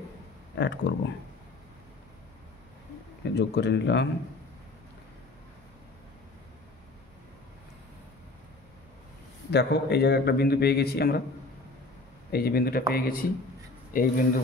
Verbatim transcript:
Add করব, যোগ করে নিলাম। দেখো এই জায়গায় একটা বিন্দু পেয়ে গেছি আমরা, এই যে বিন্দুটা পেয়ে গেছি, এই বিন্দু